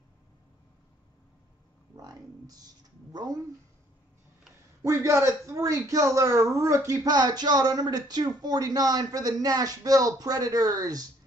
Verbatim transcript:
Ryan Strome. We've got a three-color rookie patch auto number to two forty-nine for the Nashville Predators.